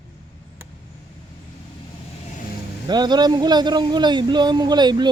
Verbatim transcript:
Dara, dara mong gulay, dara mong gulay, iblo mong gulay, iblo.